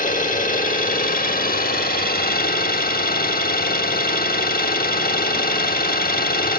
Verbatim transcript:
(no speech)